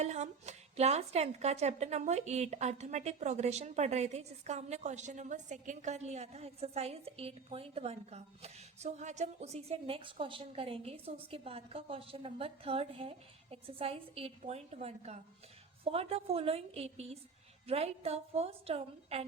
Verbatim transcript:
कल हम class tenth का chapter number eight arithmetic progression पढ़ रहे थे, जिसका हमने क्वेश्चन नंबर सेकंड कर लिया था एक्सरसाइज एट पॉइंट वन का। सो so, आज हम उसी से नेक्स्ट क्वेश्चन करेंगे। सो so, उसके बाद का क्वेश्चन नंबर थर्ड है एक्सरसाइज एट पॉइंट वन का। For the following APs right the first term and